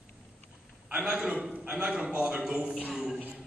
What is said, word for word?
I'm not gonna I'm not gonna bother go through